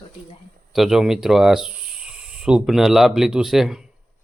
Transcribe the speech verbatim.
તો જો મિત્રો આ સૂપનો લાભ લીધું છે